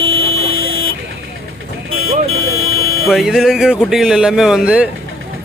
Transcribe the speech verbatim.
இப்போ இதில் இருக்கிற குட்டிகள் எல்லாமே வந்து